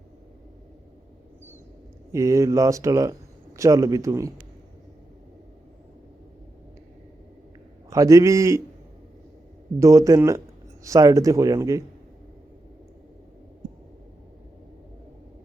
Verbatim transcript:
ਇਹ ਲਾਸਟ ਵਾਲਾ ਚੱਲ ਵੀ ਤੂੰ ਵੀ। ਹਜੇ ਵੀ ਦੋ ਤਿੰਨ ਸਾਈਡ 'ਤੇ ਹੋ ਜਾਣਗੇ।